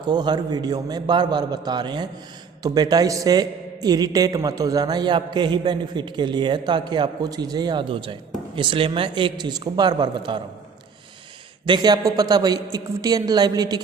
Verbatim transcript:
को हर वीडियो में बार बार बता रहे हैं। तो बेटा इससे इरिटेट मत हो जाना, ये आपके ही बेनिफिट के लिए है ताकि आपको चीज़ें याद हो जाए, इसलिए मैं एक चीज़ को बार बार बता रहा हूँ। देखिए आपको पता भाई इक्विटी एंड लायबिलिटी